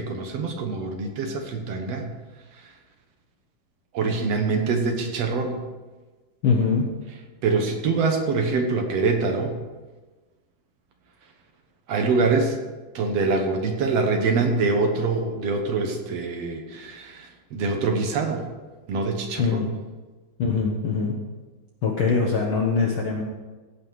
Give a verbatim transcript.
que conocemos como gordita, esa fritanga, originalmente es de chicharrón. Uh-huh. Pero si tú vas, por ejemplo, a Querétaro, hay lugares donde la gordita la rellenan de otro, de otro, este, de otro guisado, no de chicharrón. Uh-huh, uh-huh. Ok, o sea, no necesariamente.